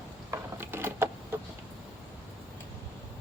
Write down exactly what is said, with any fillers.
(no speech)